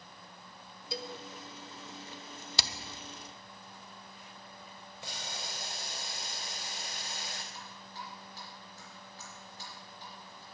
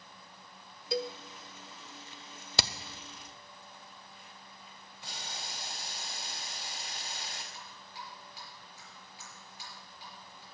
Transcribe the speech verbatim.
(no speech)